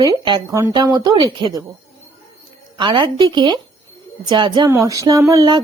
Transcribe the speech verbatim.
এক ঘন্টা মতো রেখে দেব। আর একদিকে যা যা মশলা আমার লাগবে